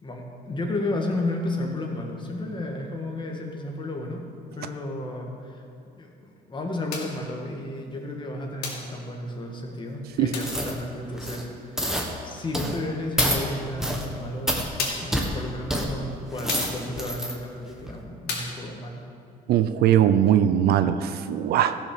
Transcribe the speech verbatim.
Bueno, yo creo que va a ser mejor empezar por lo malo. Siempre es como que se empieza por lo bueno, pero vamos a empezar por lo malo y yo creo que vas a tener un campo en ese sentido. Entonces, si vos te ves que es malo, por lo menos cuál es lo que te va a hacer un juego malo. Un juego muy malo. ¡Fua!